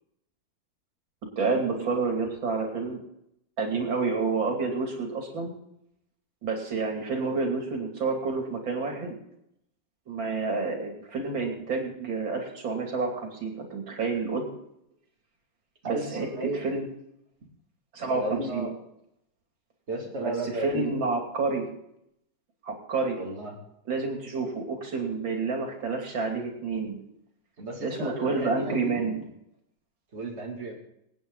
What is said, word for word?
كنت قاعد بتفرج يا اسطى على فيلم قديم قوي، هو ابيض واسود اصلا. بس يعني فيلم ابيض واسود متصور كله في مكان واحد. ما فيلم انتاج ألف وتسعمية وسبعة وخمسين، فانت متخيل القدم. بس حتة ألف وتسعمية فيلم ده قديم سبعة وخمسين. أوي يا اسطى. لا لا، بس ده فيلم قديم. عبقري، عبقري. والله. لازم تشوفه، اقسم بالله ما اختلفش عليه اتنين. بس اسمه استنى، أنا اتناشر انجري تقريبا مان. اتناشر انجري